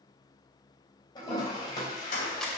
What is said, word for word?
(no speech)